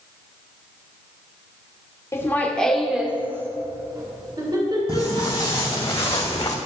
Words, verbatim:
It's my anus.